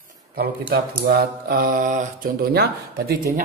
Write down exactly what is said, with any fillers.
Kalau kita buat uh, contohnya, berarti D-nya